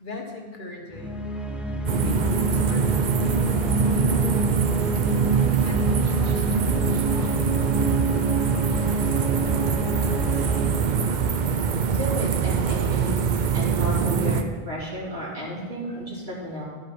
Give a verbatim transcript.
That's encouraging. If it's anything any more weird, refreshing, or anything, just let me know.